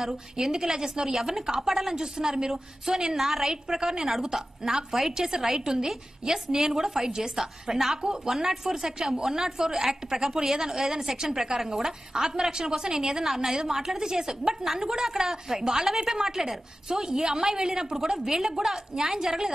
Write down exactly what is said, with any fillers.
ఎందుకు ఇలా చేస్తున్నారు, ఎవరిని కాపాడాలని చూస్తున్నారు మీరు? సో నేను నా రైట్ ప్రకారం నేను అడుగుతా, నాకు ఫైట్ చేసే రైట్ ఉంది. ఎస్, నేను కూడా ఫైట్ చేస్తా. నాకు one not four section one not four act ప్రకారం ఏదైనా ఏదైనా సెక్షన్ ప్రకారంగా కూడా ఆత్మరక్షణ కోసం నేను ఏదైనా ఏదో మాట్లాడితే చేశాను. బట్ నన్ను కూడా అక్కడ వాళ్ళ వైపే మాట్లాడారు. సో ఈ అమ్మాయి వెళ్ళినప్పుడు కూడా వీళ్ళకి కూడా న్యాయం జరగలేదు.